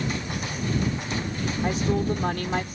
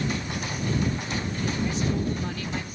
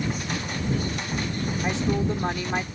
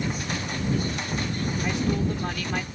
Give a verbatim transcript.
I stole the money. My